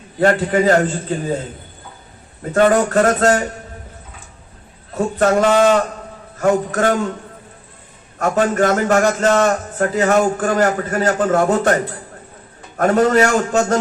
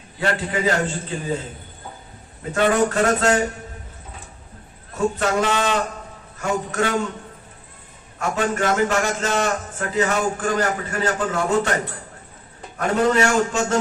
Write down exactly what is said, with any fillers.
या ठिकाणी आयोजित केलेली आहे। मित्रांनो, खरंच आहे खूप चांगला हा उपक्रम आपण ग्रामीण भागातल्या साठी हा उपक्रम या ठिकाणी आपण राबवत आहेत आणि म्हणून या उत्पादन